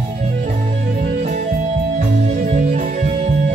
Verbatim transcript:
(no speech)